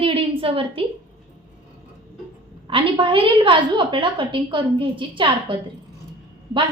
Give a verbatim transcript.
दीड इंच वरती आणि बाहेरील बाजू आपल्याला कटिंग करून घ्यायची चार पदरी.